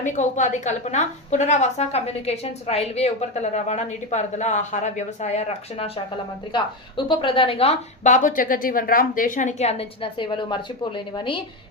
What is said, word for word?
కార్మిక ఉపాధి కల్పన, పునరావాస, కమ్యూనికేషన్స్, రైల్వే, ఉపరితల రవాణా, నీటిపారుదల, ఆహార, వ్యవసాయ, రక్షణ శాఖల మంత్రిగా ఉప ప్రధానిగా బాబు జగజ్జీవన్ రామ్ దేశానికి అందించిన సేవలు మర్చిపోలేనివని